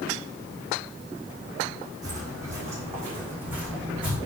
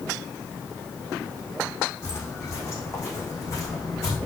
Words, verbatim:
(no speech)